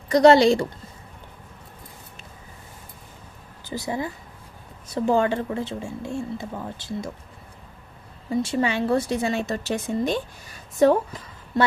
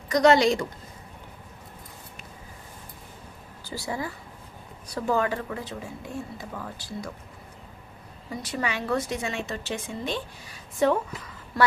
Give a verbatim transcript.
చిక్కగా లేదు, చూసారా? సో బార్డర్ కూడా చూడండి ఎంత బాగా వచ్చిందో, మంచి మ్యాంగోస్ డిజైన్ అయితే వచ్చేసింది. సో